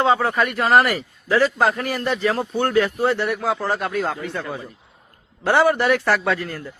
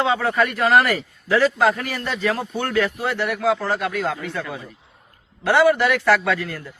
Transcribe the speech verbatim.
વાપરો, ખાલી ચણા નહીં, દરેક પાકની અંદર જેમાં ફૂલ બેસતું હોય દરેકમાં આ પ્રોડક્ટ આપણી વાપરી શકો છો, બરાબર, દરેક શાકભાજીની અંદર.